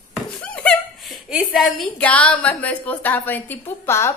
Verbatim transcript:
Isso é amigável, mas meu esposo tava fazendo tipo papo.